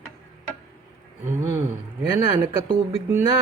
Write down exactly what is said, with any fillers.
Mm, yan na, nagkatubig na.